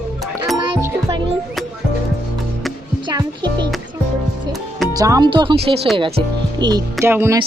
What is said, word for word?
আমার একটুখানি জাম খেতে ইচ্ছা করছে। জাম তো এখন শেষ হয়ে গেছে। এইটা মনে হয়